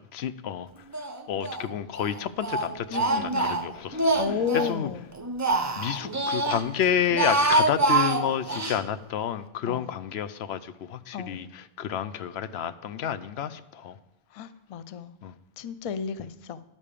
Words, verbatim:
지, 어, 어, 어떻게 보면 거의 첫 번째 남자친구나 다름이 없었어. 그래서 미숙 그 관계에 아직 가다듬어지지 않았던 그런 관계였어가지고 확실히 어, 그러한 결과를 낳았던 게 아닌가 싶어. 맞아. 응. 진짜 일리가 있어.